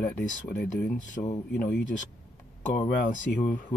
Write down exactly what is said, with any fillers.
Like this, what they're doing. So, you know, you just go around, see who, who